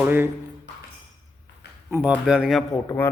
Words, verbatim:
ਕੋਲੇ ਬਾਬਿਆਂ ਦੀਆਂ ਫੋਟੋਆਂ